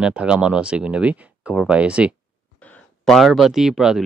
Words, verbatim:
na thaka manu ase koina bi khobor pai ase. Parvati Praduli